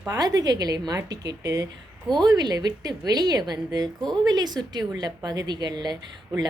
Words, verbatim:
பாதுகைகளை மாட்டிக்கிட்டு கோவிலை விட்டு வெளியே வந்து கோவிலை சுற்றி உள்ள பகுதிகளில் உள்ள